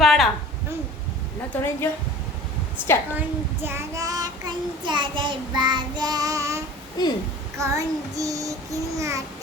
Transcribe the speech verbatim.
പാടാം. എന്നാ തുടങ്ങിയോ.